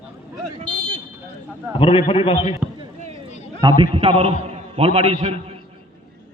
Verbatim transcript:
আবারও রেফারির পাশে সাদিক আবারও বল বাড়িয়েছেন।